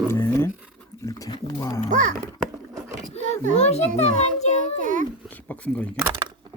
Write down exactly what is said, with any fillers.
네, 이렇게. 우와. 무엇인데 완전. 박스인가 이게?